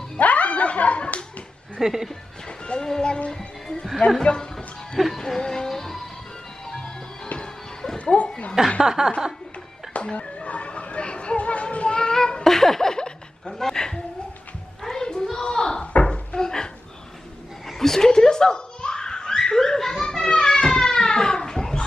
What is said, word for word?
양념. 오. 간다. 아니 무서워. 무슨 소리 들렸어?